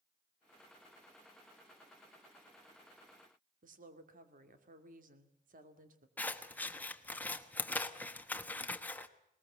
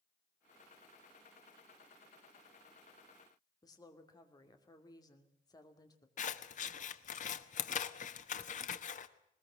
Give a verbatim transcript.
The slow recovery of her reason settled into the